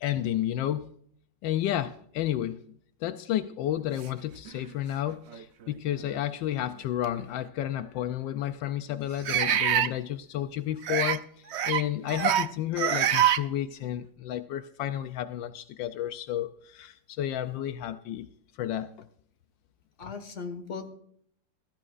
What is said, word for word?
ending, you know? And yeah, anyway, that's like all that I wanted to say for now because I actually have to run. I've got an appointment with my friend Isabella, that I, the one that I just told you before. And I haven't seen her like in two weeks, and like we're finally having lunch together. So, so yeah, I'm really happy for that. Awesome. Well,